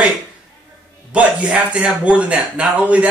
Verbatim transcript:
But you have to have more than that. Not only that,